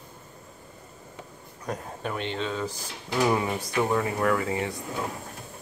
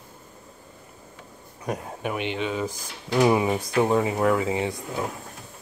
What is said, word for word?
Now we need a spoon. I'm still learning where everything is though.